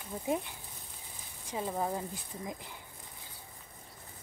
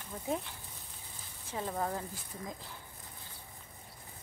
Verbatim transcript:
పోతే చాలా బాగా అనిపిస్తున్నాయి.